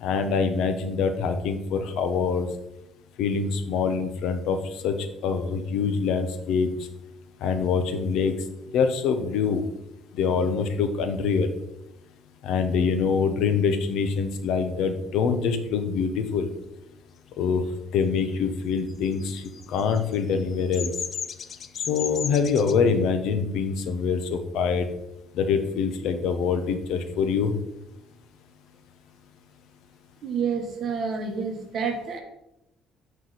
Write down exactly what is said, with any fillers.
And I imagine that hiking for hours, feeling small in front of such a huge landscapes and watching lakes. They are so blue, they almost look unreal. And you know, dream destinations like that don't just look beautiful. Oh, they make you feel things you can't feel anywhere else. So, have you ever imagined being somewhere so quiet that it feels like the world is just for you? Yes, uh, yes, that's